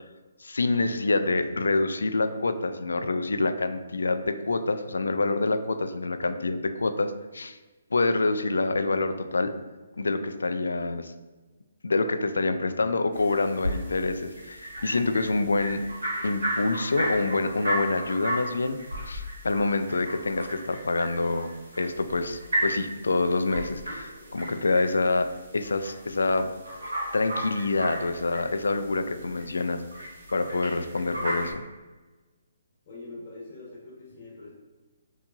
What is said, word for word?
sin necesidad de reducir la cuota, sino reducir la cantidad de cuotas, o sea, no el valor de la cuota, sino la cantidad de cuotas, puedes reducir la- el valor total de lo que estarías, de lo que te estarían prestando o cobrando en intereses. Y siento que es un buen impulso o un buen, una buena ayuda más bien al momento de que tengas que estar pagando esto, pues, pues sí, todos los meses. Como que te da esa, esas, esa tranquilidad o esa, esa holgura que tú mencionas para poder responder por eso. Oye, me parece, o sea, creo que sí,